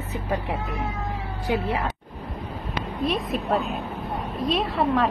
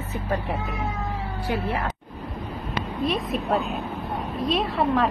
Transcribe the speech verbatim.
Sipper कहते हैं। चलिए आप, ये सिपर है, ये हर मार्केट